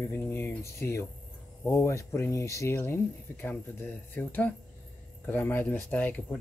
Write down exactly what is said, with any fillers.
with a new seal. Always put a new seal in if it comes with the filter, because I made the mistake of putting